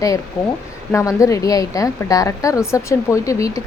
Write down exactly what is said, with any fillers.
இருக்கும். நான் வந்து ரெடி ஆகிட்டேன். இப்போ டேரெக்டாக ரிசப்ஷன் போயிட்டு வீட்டுக்கு